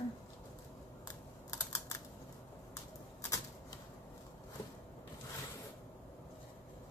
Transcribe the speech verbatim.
(no speech)